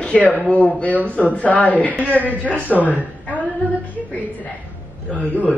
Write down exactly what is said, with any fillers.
Can't move, man. I'm so tired. You got your dress on. I wanted to look cute for you today. Oh, you look